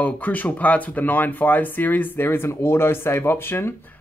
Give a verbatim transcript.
Crucial parts with the nine five series, there is an auto save option.